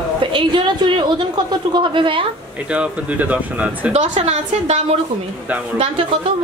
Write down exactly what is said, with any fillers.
তো এই জোড়া চুড়ির ওজন কতটুকু হবে ভাইয়া? এটা আপনার দুইটা দশ আনা আছে। দশ আনা আছে, দাম ওরকমই। দামটা কত?